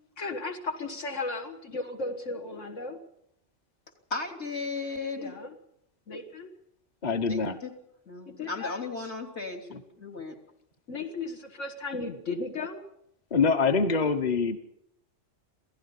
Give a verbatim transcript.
Good. I stopped in to say hello. Did you all go to Orlando? I did. Yeah. Nathan? I did Nathan not. Did, no. You did I'm not? The only one on stage who went. Nathan, is this the first time you didn't go? No, I didn't go the